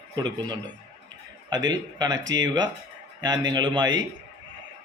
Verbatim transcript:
കൊടുക്കുന്നുണ്ട്. അതിൽ കണക്റ്റ് ചെയ്യുക. ഞാൻ നിങ്ങളുമായി